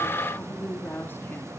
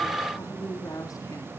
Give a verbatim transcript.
Rouse County.